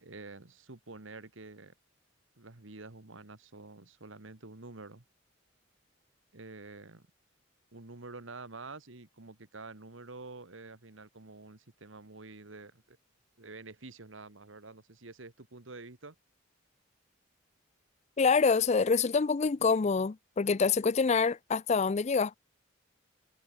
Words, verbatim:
eh, suponer que las vidas humanas son solamente un número, eh, un número nada más y como que cada número eh, al final como un sistema muy de, de, de beneficios nada más, ¿verdad? No sé si ese es tu punto de vista. Claro, o sea, resulta un poco incómodo porque te hace cuestionar hasta dónde llegas.